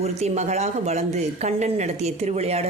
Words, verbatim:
ஒருத்தி மகளாக வளர்ந்து கண்ணன் நடத்திய திருவிளையாடல்